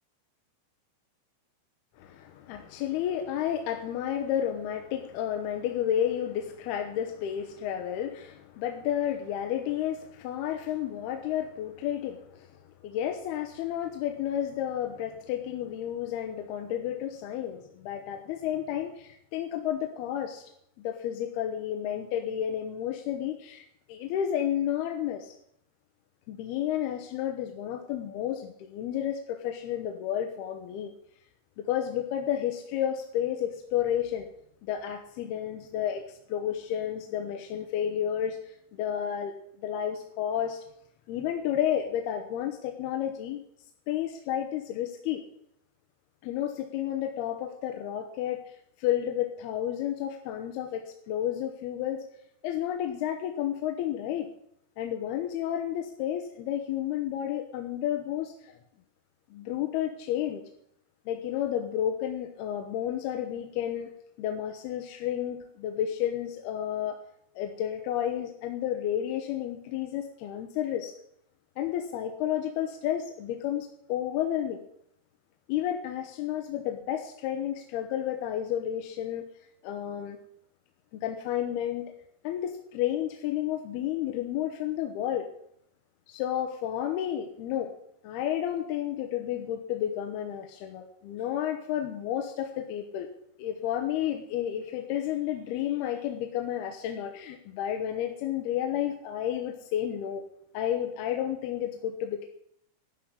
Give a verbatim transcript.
Actually, I admire the romantic uh, romantic way you describe the space travel, but the reality is far from what you are portraying. Yes, astronauts witness the breathtaking views and contribute to science, but at the same time, think about the cost, the physically, mentally, and emotionally, it is enormous. Being an astronaut is one of the most dangerous profession in the world for me, because look at the history of space exploration, the accidents, the explosions, the mission failures, the the lives cost. Even today with advanced technology, space flight is risky. You know, sitting on the top of the rocket filled with thousands of tons of explosive fuels is not exactly comforting, right? And once you are in the space, the human body undergoes brutal change. Like, you know, the broken uh, bones are weakened, the muscles shrink, the visions uh, uh, deteriorate, and the radiation increases cancer risk, and the psychological stress becomes overwhelming. Even astronauts with the best training struggle with isolation, um, confinement, and the strange feeling of being removed from the world. So for me, no, I don't think it would be good to become an astronaut. Not for most of the people. If for me, i- if it is in the dream, I can become an astronaut. But when it's in real life, I would say no. I would. I don't think it's good to be.